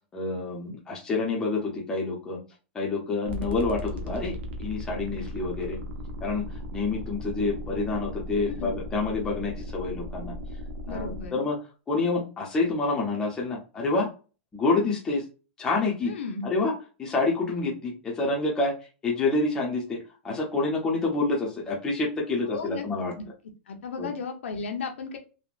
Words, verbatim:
अ, आश्चर्याने बघत होती काही लोकं. काही लोकं नवल वाटत होतं. "अरे! हिने साडी नेसली" वगैरे. कारण नेहमी तुमचं जे परिधान होतं ते बघ त्यामध्ये बघण्याची सवय लोकांना. अ, बरोबर. तर मग कोणी येऊन असंही तुम्हाला म्हणालं असेल ना, "अरे वाह! गोड दिसतेस. छान आहे की. हं. अरे वाह! ही साडी कुठून घेतली? याचा रंग काय? ही ज्वेलरी छान दिसते." असं कोणी ना कोणी तर बोललंच असेल. अप्रिशिएट तर केलंच हो, असेल असं मला नक्कीच, वाटतं. नक्कीच. आता बघा हो. जेव्हा पहिल्यांदा आपण काही